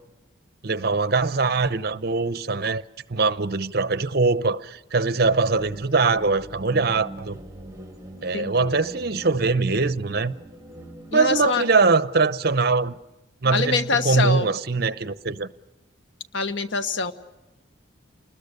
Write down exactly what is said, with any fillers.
levar um agasalho na bolsa, né? Tipo uma muda de troca de roupa, que às vezes você vai passar dentro d'água, vai ficar molhado. É, ou até se chover mesmo, né? Em Mas uma relação à trilha tradicional, uma trilha tipo comum, alimentação, assim, né? Que não seja. alimentação.